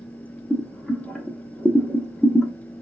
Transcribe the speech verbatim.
(no speech)